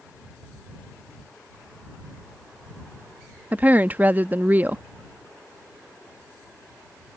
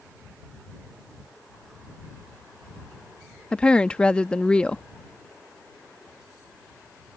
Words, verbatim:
Apparent rather than real.